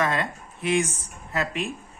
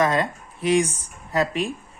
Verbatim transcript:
है, he is happy